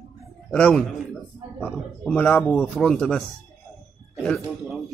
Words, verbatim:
راوند. هم لعبوا فرونت بس.